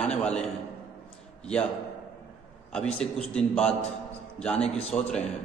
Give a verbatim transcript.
आने वाले हैं या अभी से कुछ दिन बाद जाने की सोच रहे हैं,